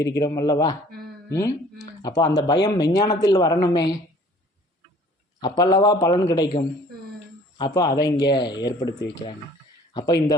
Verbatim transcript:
இருக்கிறோம் அல்லவா? ம் அப்போ அந்த பயம் விஞ்ஞானத்தில் வரணுமே, அப்பல்லவா பலன் கிடைக்கும். அப்போ அதை இங்கே ஏற்படுத்தி வைக்கிறாங்க. அப்போ இந்த